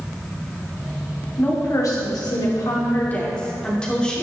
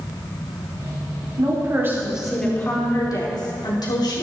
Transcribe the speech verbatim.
No person will sit upon her desk until she